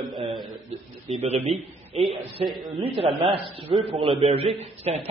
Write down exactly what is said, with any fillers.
euh, des brebis. Et c'est littéralement, si tu veux, pour le berger, c'est un